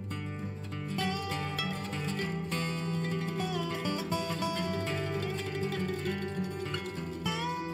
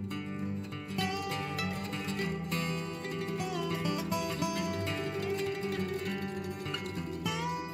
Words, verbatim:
(no speech)